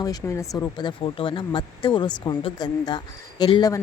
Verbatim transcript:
ಮಹಾವಿಷ್ಣುವಿನ ಸ್ವರೂಪದ ಫೋಟೋವನ್ನು ಮತ್ತೆ ಉರಿಸ್ಕೊಂಡು ಗಂಧ ಎಲ್ಲವನ್ನು